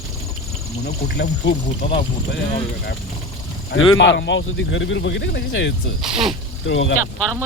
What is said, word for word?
म्हणून कुठल्या भूताला भूता फार्म हाऊस होती घर बीर बघितलं का नाही शाळेचं